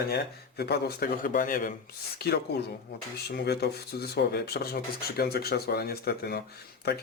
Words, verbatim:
nie? Wypadło z tego chyba, nie wiem, z kilo kurzu. Oczywiście mówię to w cudzysłowie. Przepraszam, to skrzypiące krzesło, ale niestety, no. Tak